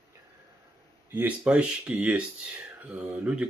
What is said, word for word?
Есть пайщики, есть люди,